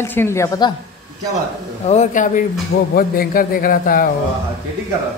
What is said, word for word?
छीन लिया पता क्या बात है? और क्या अभी वो बहुत भयंकर देख रहा था, चीटिंग कर रहा था।